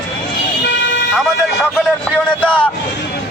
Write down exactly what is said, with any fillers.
আমাদের সকলের প্রিয় নেতা